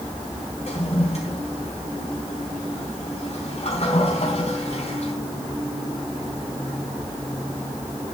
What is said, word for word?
(no speech)